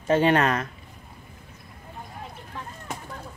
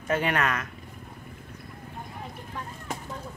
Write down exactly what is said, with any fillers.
Cho nghe nè.